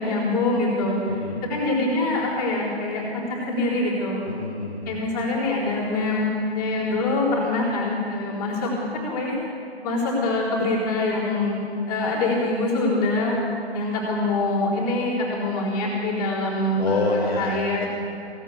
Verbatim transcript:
Nyambung gitu. Itu kan jadinya apa ya, kayak kocak sendiri gitu. Mhm. Kayak misalnya nih ada meme, kayak dulu pernah kan, eee, masuk apa namanya, masuk ke ke berita yang, eee, ada ibu-ibu Sunda yang ketemu ini, ketemu monyet di dalam, Oh, eee, iya iya air. iya.